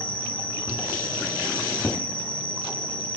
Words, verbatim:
(no speech)